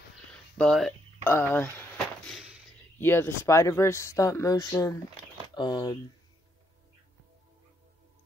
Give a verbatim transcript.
But, uh, yeah, the Spider-Verse stop motion, um,